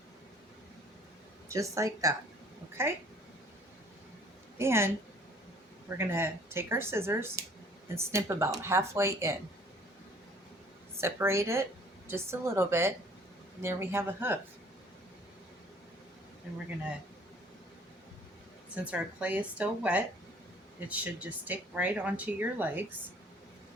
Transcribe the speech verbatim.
Just like that, okay? Then we're gonna take our scissors and snip about halfway in. Separate it just a little bit, and there we have a hoof. And we're gonna, since our clay is still wet, it should just stick right onto your legs.